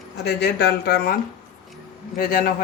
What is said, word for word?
আর এই যে ডালটা আমার ভেজানো